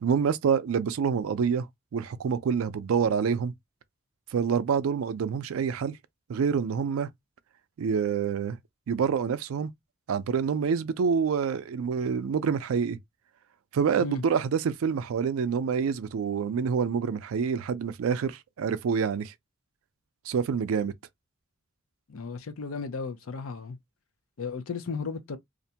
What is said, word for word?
المهم يا اسطى لبسوا لهم القضيه والحكومه كلها بتدور عليهم. فالاربعه دول ما قدامهمش اي حل غير ان هم ي- يبرئوا نفسهم عن طريق ان هم يثبتوا آه، الم- المجرم الحقيقي. فبقت مم. بتدور احداث الفيلم حوالين ان هم يثبتوا مين هو المجرم الحقيقي لحد ما في الاخر عرفوه يعني. بس هو فيلم جامد. هو شكله جامد أوي بصراحة. قلت لي اسمه هروب اضطراري؟